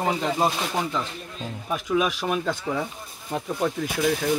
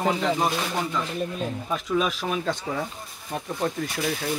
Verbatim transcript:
সমান কাজ লসটা পঞ্চাশ ফার্স্ট টু লাস্ট সমান কাজ করা মাত্র পঁয়ত্রিশশো টাকা।